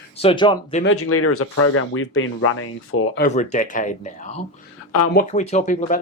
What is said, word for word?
So John, the Emerging Leader is a program we've been running for over a decade now. Um, what can we tell people about